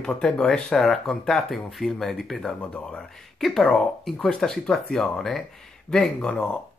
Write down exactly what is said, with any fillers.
potrebbero essere raccontate in un film di Pedro Almodóvar, che però in questa situazione vengono